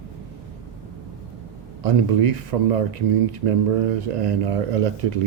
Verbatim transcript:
unbelief from our community members and our elected leaders.